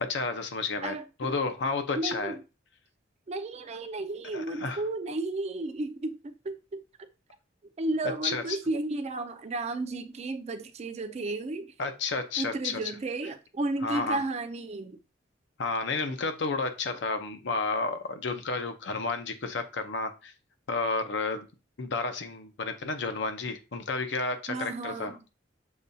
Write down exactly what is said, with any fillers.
अच्छा अच्छा, समझ गया मैं। अरे वो तो, हाँ वो तो अच्छा है। नहीं नहीं नहीं नहीं बुद्धू नहीं। लव अच्छा कुश अच्छा यही राम राम जी के बच्चे जो थे, अच्छा अच्छा पुत्र अच्छा जो अच्छा। थे, हाँ उनकी हाँ कहानी। हाँ, नहीं उनका तो बड़ा अच्छा था। आ, जो उनका जो हनुमान जी के साथ करना, और दारा सिंह बने थे ना जो हनुमान जी, उनका भी क्या अच्छा हाँ करेक्टर था। हाँ